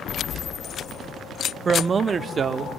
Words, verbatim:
For a moment or so,